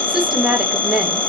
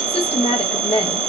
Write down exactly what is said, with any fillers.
systematic of men.